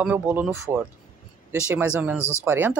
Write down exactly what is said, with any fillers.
o meu bolo no forno. Deixei mais ou menos uns quarenta